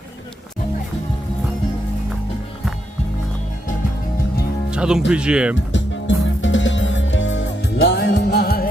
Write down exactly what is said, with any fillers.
자동 비지엠.